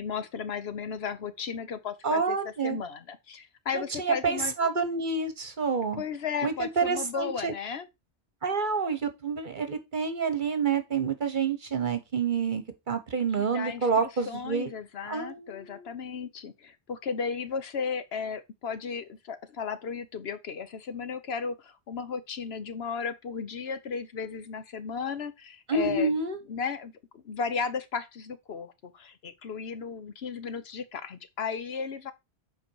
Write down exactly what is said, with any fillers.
mostra mais ou menos a rotina que eu posso fazer essa Olha, semana. Aí não você tinha faz uma pensado nisso. Pois é, Muito pode ser uma boa, interessante. né? É, o YouTube ele tem ali, né, tem muita gente, né, que que tá Que treinando e dá coloca os instruções, vídeos. Ah, exato, exatamente. Porque daí você, eh, pode fa falar para o YouTube: "Ok, essa semana eu quero uma rotina de uma hora por dia, três vezes na semana, eh, uhum, né, variadas partes do corpo, incluindo quinze minutos de cardio". Aí ele vai